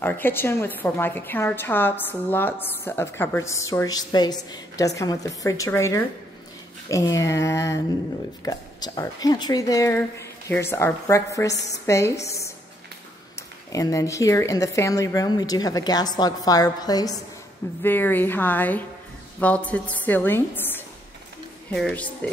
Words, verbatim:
Our kitchen with Formica countertops, lots of cupboard storage space. It does come with the refrigerator. And we've got our pantry there. Here's our breakfast space. And then here in the family room, we do have a gas log fireplace. Very high vaulted ceilings. Here's the